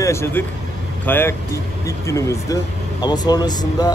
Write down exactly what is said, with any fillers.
yaşadık. Kayak ilk, ilk günümüzdü. Ama sonrasında